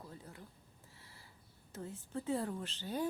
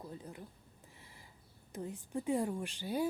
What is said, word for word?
кольору. Тобто буде рожевий.